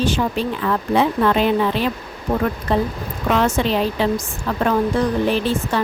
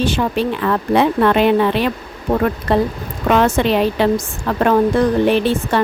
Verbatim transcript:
shopping ஆப்பில் நிறைய நிறைய பொருட்கள், க்ராசரி ஐட்டம்ஸ், அப்புறம் வந்து லேடிஸ்க்கான